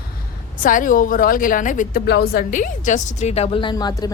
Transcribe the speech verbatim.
Sorry ఓవరాల్గా ఇలానే with blouse అండి. జస్ట్ త్రీ డబల్ నైన్ మాత్రమే